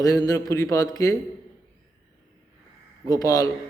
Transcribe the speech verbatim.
রাধেন্দ্র পুরীপাদকে Gopal